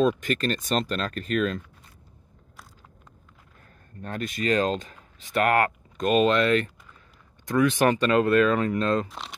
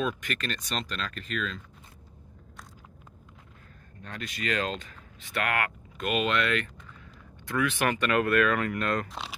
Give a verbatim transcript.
Or picking at something. I could hear him. And I just yelled, stop, go away. Threw something over there, I don't even know.